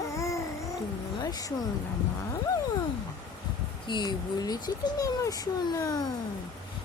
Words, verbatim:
তুমি আমার সোনা মা, কে বলেছে তুমি আমার সোনা?